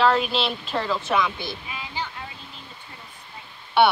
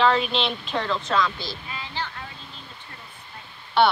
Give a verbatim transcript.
I already named Turtle Chompy. Uh, no, I already named the turtle Spike. Oh.